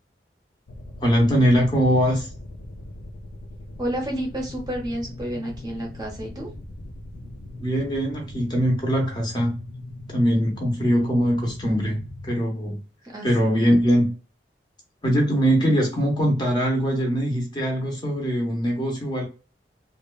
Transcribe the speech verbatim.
Hola Antonella, ¿cómo vas? Hola Felipe, súper bien, súper bien aquí en la casa. ¿Y tú? Bien, bien, aquí también por la casa, también con frío como de costumbre, pero, pero Así. bien, bien. Oye, tú me querías como contar algo, ayer me dijiste algo sobre un negocio o algo.